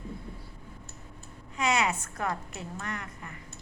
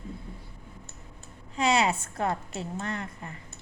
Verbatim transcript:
แฮสกอตเก่งมากค่ะ